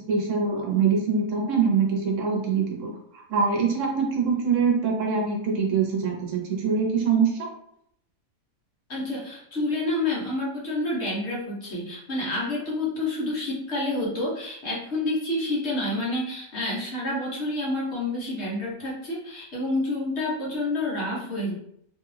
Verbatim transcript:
Special medicine দিতে হবে, আমি আপনাকে সেটাও দিয়ে দিব। আর এছাড়া আপনার চুল চুলের ব্যাপারে আমি একটু ডিটেইলস এ জানতে চাচ্ছি। চুলের কি সমস্যা? আচ্ছা, চুলে না ম্যাম আমার প্রচন্ড ড্যান্ড্রাফ হচ্ছে। মানে আগে তো হতো শুধু শীতকালে হতো, এখন দেখছি শীতে নয়, মানে আহ, সারা বছরই আমার কম বেশি ড্যান্ড্রাফ থাকছে এবং চুলটা প্রচন্ড রাফ হয়ে